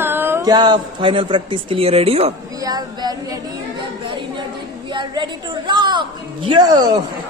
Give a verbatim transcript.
क्या final practice के लिए रेडी हो? We are very ready. We are very energetic. We are ready to rock. Yeah.